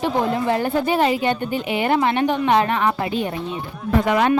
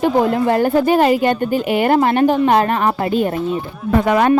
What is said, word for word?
പോലും വെള്ളസദ്യ കഴിക്കാത്തതിൽ ഏറെ മനം തൊന്നാണ് ആ പടി ഇറങ്ങിയത്. ഭഗവാൻ